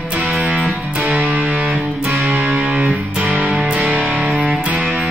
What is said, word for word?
(no speech)